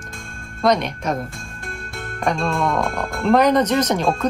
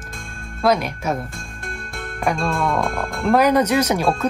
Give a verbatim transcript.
まあね、多分。あのー、前の住所に送っ